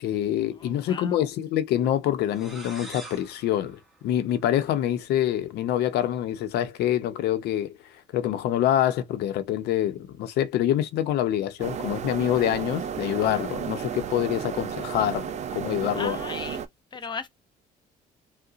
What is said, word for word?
eh, y no sé cómo decirle que no porque también siento mucha presión. Mi, mi pareja me dice, mi novia Carmen me dice, ¿sabes qué? No creo que, creo que mejor no lo haces porque de repente, no sé, pero yo me siento con la obligación, como es mi amigo de años, de ayudarlo. No sé qué podrías aconsejarme, cómo ayudarlo. Ay, pero has